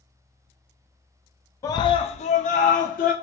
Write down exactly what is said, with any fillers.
Astronauta!